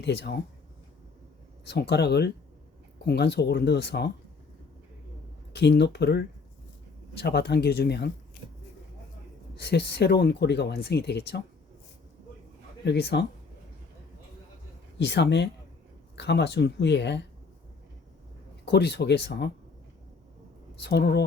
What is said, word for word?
되죠. 손가락을 공간 속으로 넣어서 긴 노프를 잡아 당겨주면 새, 새로운 고리가 완성이 되겠죠. 여기서 이, 삼 회 감아준 후에 고리 속에서 손으로